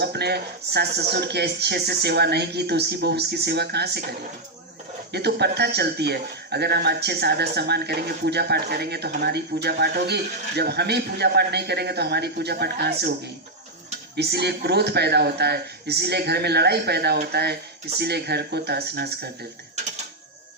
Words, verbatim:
अपने सास ससुर की अच्छे से सेवा नहीं की तो उसकी बहू उसकी सेवा कहाँ से करेगी? ये तो प्रथा चलती है। अगर हम अच्छे से आदर सम्मान करेंगे, पूजा पाठ करेंगे तो हमारी पूजा पाठ होगी। जब हम ही पूजा पाठ नहीं करेंगे तो हमारी पूजा पाठ कहाँ से होगी? इसीलिए क्रोध पैदा होता है, इसीलिए घर में लड़ाई पैदा होता है, इसीलिए घर को तहस नहस कर देते हैं।